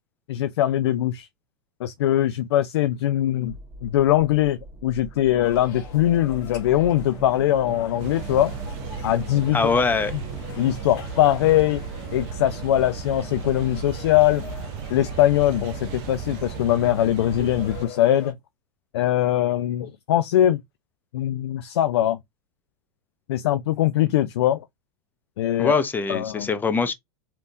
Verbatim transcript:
j'ai fermé des bouches. Parce que je suis passé d'une de l'anglais où j'étais euh, l'un des plus nuls, où j'avais honte de parler en, en anglais, tu vois, à dix-huit Ah ans. ouais. L'histoire pareil, et que ça soit la science économie sociale. L'espagnol, bon, c'était facile parce que ma mère, elle est brésilienne, du coup, ça aide. Euh, français, hmm, ça va, mais c'est un peu compliqué, tu vois. Et Wow, c'est c'est euh, c'est vraiment